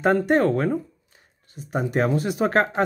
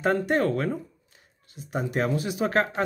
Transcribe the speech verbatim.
tanteo. Bueno, entonces tanteamos esto acá